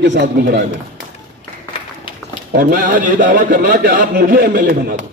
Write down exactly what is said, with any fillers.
के साथ गुजरा है और मैं आज ये दावा कर रहा कि आप मुझे एमएलए बना दो।